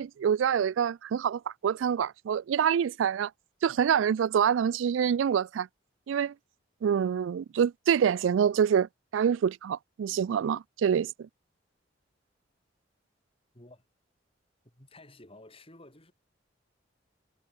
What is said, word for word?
我知道有一个很好的法国餐馆，说意大利菜，然后就很少人说走啊，咱们其实是英国菜，因为嗯，就最典型的就是炸鱼薯条，你喜欢吗？这类似。我不太喜欢，我吃过，就是